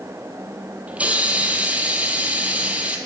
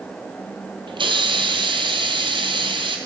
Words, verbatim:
(no speech)